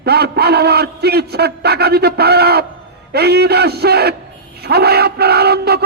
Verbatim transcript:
তার বাবা মার চিকিৎসার টাকা দিতে পারে না। এই দেশে সবাই আপনারা আনন্দ